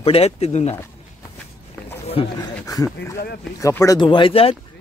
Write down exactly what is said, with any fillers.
कपडे आहेत ते धुणार. कपडे धुवायचे आहेत.